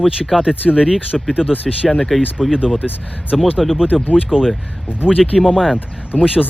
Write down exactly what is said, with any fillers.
Чекати цілий рік, щоб піти до священника і сповідуватись. Це можна любити будь-коли, в будь-який момент. Тому що